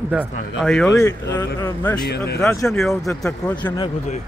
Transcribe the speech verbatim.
Da, a i ovi građani ovde takođe negoduju.